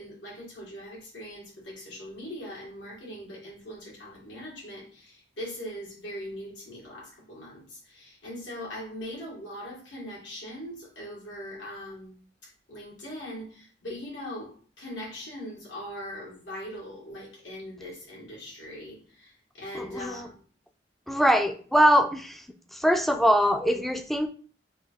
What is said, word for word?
And like I told you, I have experience with like social media and marketing, but influencer talent management, this is very new to me the last couple months. And so I've made a lot of connections over um, LinkedIn, but you know, connections are vital like in this industry. And um, right. Well, first of all, if you're thinking